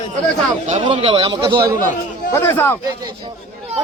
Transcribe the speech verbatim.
কত সাহেব বলুন কে ভাই আমাকে তো আইবো না কত সাহেব